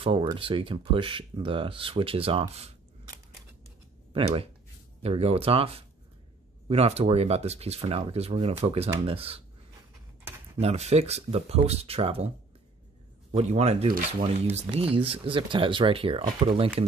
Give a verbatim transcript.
forward so you can push the switches off. But anyway, there we go, it's off. We don't have to worry about this piece for now because we're going to focus on this. Now to fix the post travel, what you want to do is you want to use these zip ties right here. I'll put a link in the